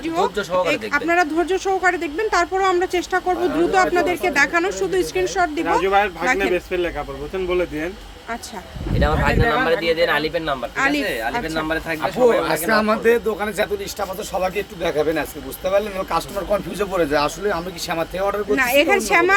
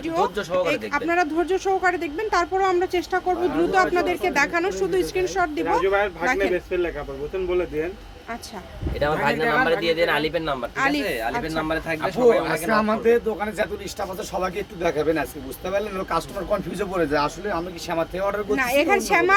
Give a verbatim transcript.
আপনারা ধৈর্য সহকারে দেখবেন, তারপরেও আমরা চেষ্টা করব দ্রুত আপনাদেরকে দেখানো। শুধু স্ক্রিনশট দিব। আচ্ছা, এটা আমার ভাইয়ের নাম্বারে দিয়ে দেন, আলিফের নাম্বার, ঠিক আছে? আলিফের নাম্বারে থাকবে। আজকে আমাদের দোকানে যতগুলো স্টাফ আছে সবাইকে একটু দেখাবেন আজকে, বুঝতে পারলেন? কাস্টমার কনফিউজে পড়ে যায়, আসলে আমি কি শ্যামা থেকে অর্ডার করছি না, এখানে শ্যামা